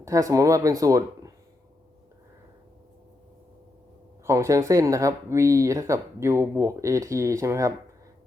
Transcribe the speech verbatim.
ถ้าสมมติว่าเป็นสูตรของเชิงเส้นนะครับ v เท่ากับ u บวก at ใช่ไหมครับ